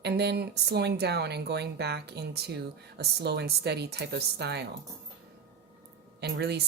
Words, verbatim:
and then slowing down and going back into a slow and steady type of style, and really